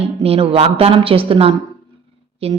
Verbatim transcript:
నేను వాగ్దానం చేస్తున్నాను.